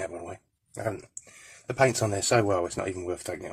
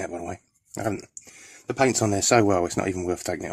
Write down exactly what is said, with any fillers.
By the way, I haven't, the paint's on there so well it's not even worth taking it off.